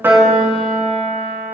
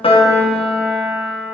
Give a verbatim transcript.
(no speech)